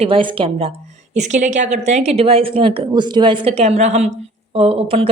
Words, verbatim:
Device camera. इसके लिए क्या करते हैं कि डिवाइस उस डिवाइस का कैमरा हम ओपन